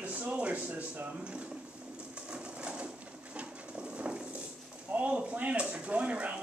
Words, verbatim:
The solar system, all the planets are going around